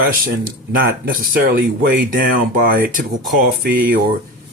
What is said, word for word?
and not necessarily weighed down by a typical coffee or